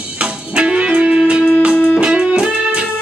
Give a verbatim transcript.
(no speech)